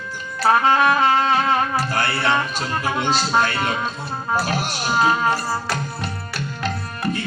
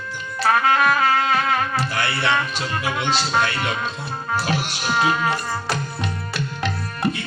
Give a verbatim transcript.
তাই রামচন্দ্র বলছে ভাই লক্ষণ